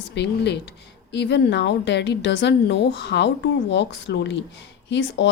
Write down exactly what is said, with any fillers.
being late. Even now, Daddy doesn't know how to walk slowly. He's